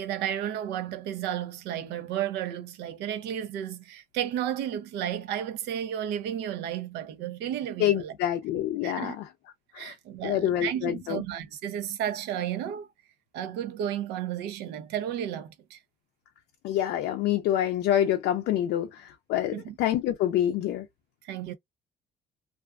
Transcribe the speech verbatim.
that I don't know what the pizza looks like or burger looks like, or at least this technology looks like, I would say you're living your life, buddy. You're really living your Exactly. life. Yeah. Very Well, well thank you said, so though. much. This is such a, you know, a good going conversation. I thoroughly loved it. Yeah, yeah. Me too. I enjoyed your company, though. Well, thank you for being here. Thank you.